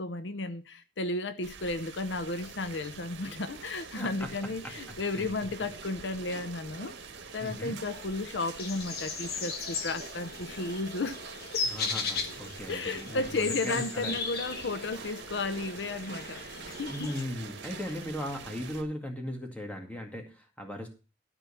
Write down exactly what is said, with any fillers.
అని నేను తెలివిగా తీసుకోలేదు. ఎందుకంటే నా గురించి నాకు తెలుసనమాట. అందుకని ఎవ్రీ మంత్ కట్టుకుంటానులే అన్నాను. తర్వాత ఇంకా ఫుల్ షాపింగ్ అనమాట. T shirts, track pants, shoes. ఆహాహా! ఓకే. ఓకే. సో చేసేదానికన్నా గూడా ఫోటోస్ తీసుకోవాలి ఇవే అనమాట. హ్మ్. అయితే అండి మీరు ఆ ఐదు రోజులు కంటిన్యూయస్‌గా చేయడానికి అంటే ఆ వరస్